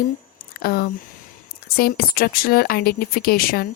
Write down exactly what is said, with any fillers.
uh, same structural identification